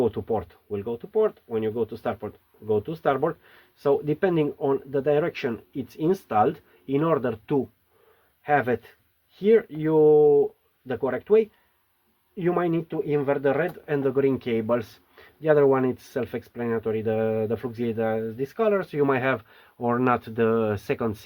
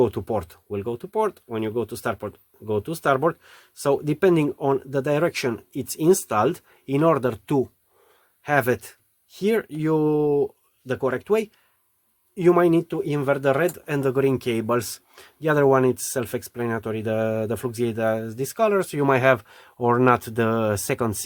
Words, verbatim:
go to port, we'll go to port. When you go to starboard, go to starboard. So depending on the direction it's installed, in order to have it here, you the correct way, you might need to invert the red and the green cables. The other one, it's self-explanatory. The, the Fluxia is this color, so you might have or not the second